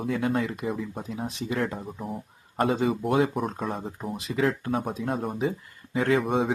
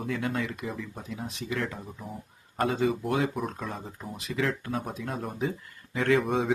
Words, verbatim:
வந்து என்னென்ன இருக்குது அப்படின்னு பார்த்தீங்கன்னா சிகரெட் ஆகட்டும் அல்லது போதைப் பொருட்கள் ஆகட்டும். சிகரெட்னா பார்த்தீங்கன்னா அதில் வந்து நிறைய